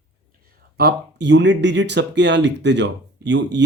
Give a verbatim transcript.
आप unit digit सबके यहाँ लिखते जाओ। यू